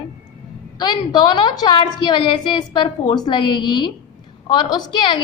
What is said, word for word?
तो इन दोनों चार्ज की वजह से इस पर फोर्स लगेगी और उसके